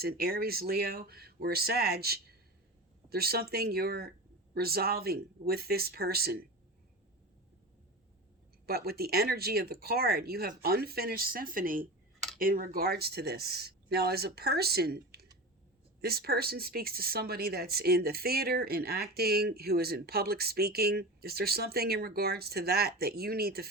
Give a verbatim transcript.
an Aries, Leo, or a Sag, there's something you're resolving with this person. But with the energy of the card, you have unfinished symphony in regards to this. Now, as a person, this person speaks to somebody that's in the theater, in acting, who is in public speaking. Is there something in regards to that that you need to